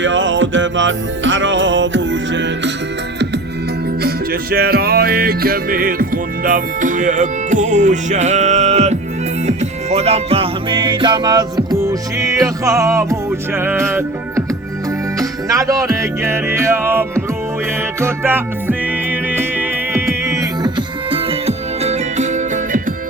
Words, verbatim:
یاد من فراموشه، چه شعرهایی که میخوندم توی گوشت، خودم فهمیدم از گوشی خاموشت. نداره گریه‌ام روی تو تأثیری،